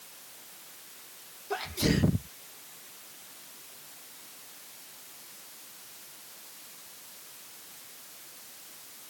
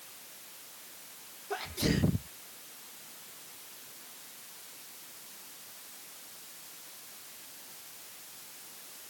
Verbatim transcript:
(no speech)